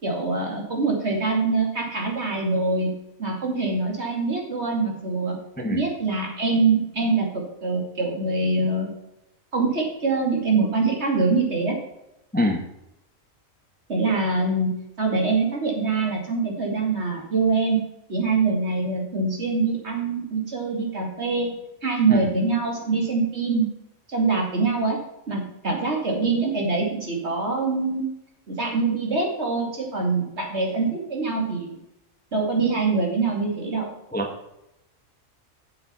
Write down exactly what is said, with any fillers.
kiểu, ờ, cũng một thời gian, ơ, kha khá dài rồi mà không hề nói cho em biết luôn, mặc dù, ờ, Ừm. biết là em em là thuộc, ờ, kiểu, người, ờ, không thích, ơ, những cái mối quan hệ khác giới như thế á. Ừm. Thế là, ừm, sau đấy em mới phát hiện ra là trong cái thời gian mà yêu em thì hai người này, ờ, thường xuyên đi ăn, đi chơi, đi cà phê, hai người với Ừm. nhau xong đi xem phim trong rạp với nhau ấy. Mà cảm giác, kiểu, đi những cái đấy thì chỉ có dạng như đi date thôi, chứ còn bạn bè thân thiết với nhau thì đâu có đi hai người với nhau như thế đâu. Ủa?